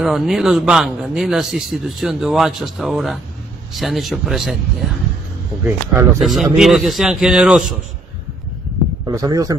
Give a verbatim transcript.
Pero ni los bancos ni las instituciones de Huacho hasta ahora se han hecho presentes. ¿eh? Okay. A los de amigos, que sean generosos. A los amigos